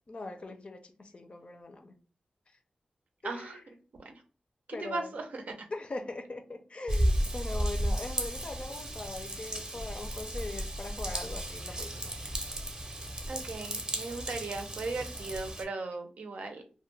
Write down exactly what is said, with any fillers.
No, el colegio era chica cinco, perdóname. Ah, bueno. ¿Qué Pero... te pasó? Pero bueno, es porque te había gustado y que podamos conseguir para jugar algo así la próxima. Ok, me gustaría, fue divertido, pero igual